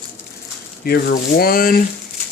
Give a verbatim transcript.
Give her one